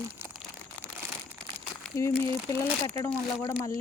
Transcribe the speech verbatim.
ఇవి మీ పిల్లలు పెట్టడం వల్ల కూడా మళ్ళీ